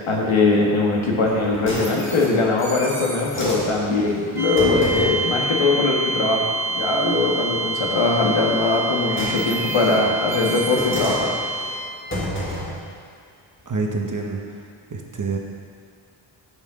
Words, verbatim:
Aunque en un equipo a nivel regional pues ganamos varios torneos, pero también luego eh, más que todo por el trabajo. Ya luego cuando comencé a trabajar ya no daba como mucho tiempo para hacer deporte y trabajar. Ahí te entiendo. Este,